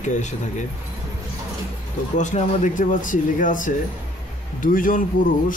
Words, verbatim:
এসে থাকে। তো প্রশ্নে আমরা দেখতে পাচ্ছি লেখা আছে দুইজন পুরুষ